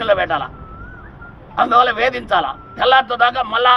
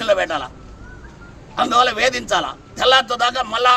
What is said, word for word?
పెట్టాలా, అందువల్ల వేధించాలా, తెల్లారితో దాకా మళ్ళా